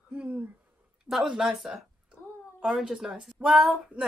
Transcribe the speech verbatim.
Hmm. That was nicer. Oh. Orange is nice. Well, no,